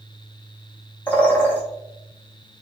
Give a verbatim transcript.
(no speech)